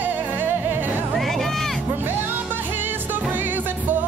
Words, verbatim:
Remember, he's the reason for